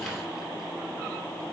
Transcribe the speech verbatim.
(no speech)